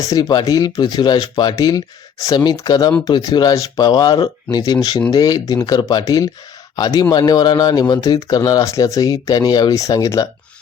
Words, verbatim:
श्री पाटील, पृथ्वीराज पाटील, समित कदम, पृथ्वीराज पवार, नितीन शिंदे, दिनकर पाटील आदी मान्यवरांना निमंत्रित करणार असल्याचंही त्यांनी यावेळी सांगितलं।